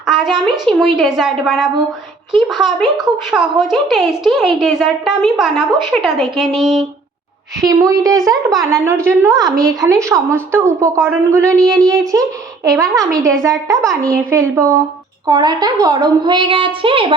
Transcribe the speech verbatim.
আজ আমি সিমুই ডেজার্ট বানাবো। কিভাবে খুব সহজে টেস্টি এই ডেজার্টটা আমি বানাবো সেটা দেখে নিই। সিমুই ডেজার্ট বানানোর জন্য আমি এখানে সমস্ত উপকরণগুলো নিয়ে নিয়েছি। এবার আমি ডেজার্টটা বানিয়ে ফেলবো। কড়াটা গরম হয়ে গেছে। এবার